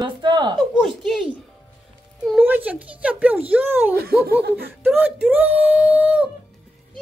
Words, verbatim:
Gostou? Eu gostei. Nossa, que chapéuzão. Tru, tru.